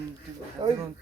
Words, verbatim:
ওই